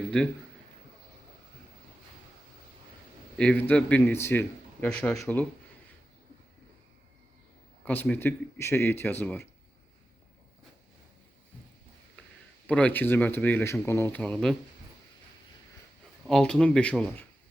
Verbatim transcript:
Evdə bir neçə il yaşayış olub, kosmetik işə ehtiyacı var. Bura ikinci mərtəbədə yerləşən qonaq otağıdır. altının beşi olar.